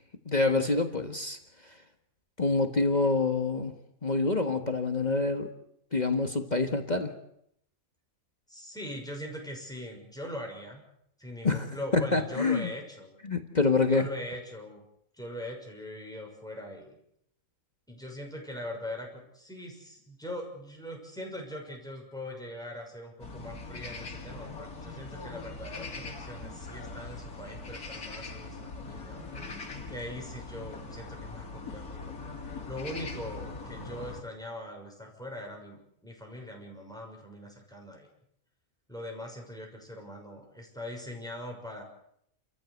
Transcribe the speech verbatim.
Debe haber sido pues un motivo muy duro como para abandonar, digamos, su país natal. Sí, yo siento que sí, yo lo haría, sin ningún, lo, bueno, yo lo he hecho, ¿Pero por yo lo qué? he hecho, yo lo he hecho, yo he vivido fuera y, y yo siento que la verdadera, co- sí, s- yo, yo siento yo que yo puedo llegar a ser un poco más frío en ese tema, pero yo siento que las verdaderas conexiones sí están en su país, pero están más en su familia. Y ahí sí yo siento que es más complejo. Lo único que yo extrañaba al estar fuera era mi, mi familia, mi mamá, mi familia cercana y lo demás siento yo que el ser humano está diseñado para